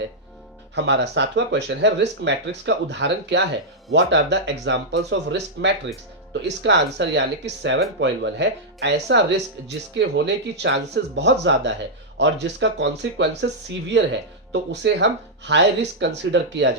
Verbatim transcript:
हमारा सातवां क्वेश्चन है रिस्क मैट्रिक्स का उदाहरण क्या है? What are the examples of risk matrix? तो इसका आंसर यानी कि सात पॉइंट एक है ऐसा रिस्क जिसके होने की चांसेस बहुत ज्यादा है और जिसका कॉन्सिक्वेंसेस सीवियर है तो उसे हम हाई रिस्क कंसीडर किया